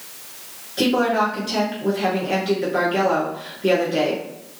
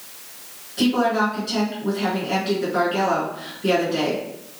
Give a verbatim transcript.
People are not content with having emptied the Bargello the other day.